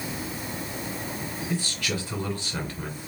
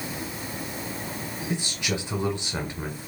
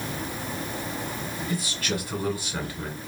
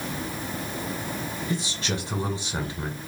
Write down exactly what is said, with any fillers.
It's just a little sentiment.